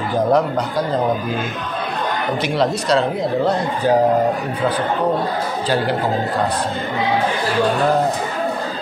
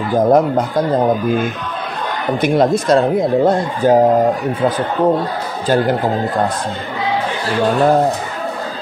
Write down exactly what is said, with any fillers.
Jalan, bahkan yang lebih penting lagi sekarang ini adalah infrastruktur jaringan komunikasi, di mana